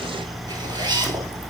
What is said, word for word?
(no speech)